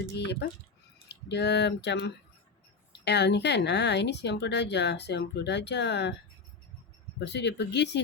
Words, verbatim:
Segi apa? Dia macam L ni kan. Ah, ini sembilan puluh darjah, sembilan puluh darjah. Lepas tu dia pergi sini.